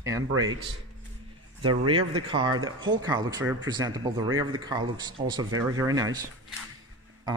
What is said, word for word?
and brakes. The rear of the car, the whole car looks very presentable. The rear of the car looks also very, very nice.